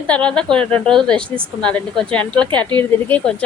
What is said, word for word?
తర్వాత కొన్ని రెండు రోజులు రెస్ట్ తీసుకున్నారండి. కొంచెం ఎంటలకి అటు ఇటు తిరిగి కొంచెం